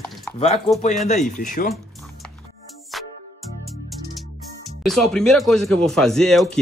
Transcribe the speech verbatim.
Vai acompanhando aí, fechou? Pessoal, a primeira coisa que eu vou fazer é o quê?